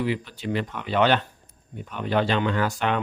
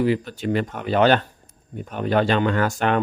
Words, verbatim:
วิปัสสมีผลประโยชน์มีผลประโยชน์อย่างมหาศาล